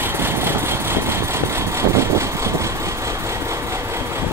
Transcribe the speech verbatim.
(no speech)